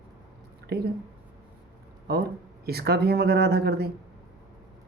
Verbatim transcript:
ठीक है। और इसका भी हम अगर आधा कर दें